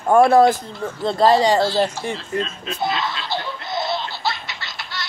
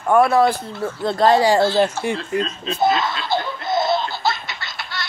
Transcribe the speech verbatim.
Oh no, it's the guy that was like.